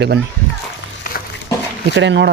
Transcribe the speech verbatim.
ಬನ್ನಿ ಈ ಕಡೆ ನೋಡ